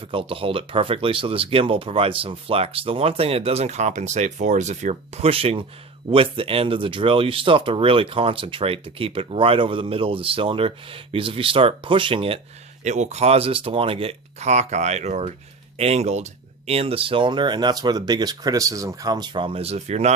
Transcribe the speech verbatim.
difficult to hold it perfectly, so this gimbal provides some flex. The one thing it doesn't compensate for is if you're pushing with the end of the drill, you still have to really concentrate to keep it right over the middle of the cylinder, because if you start pushing it, it will cause this to want to get cockeyed or angled in the cylinder, and that's where the biggest criticism comes from, is if you're not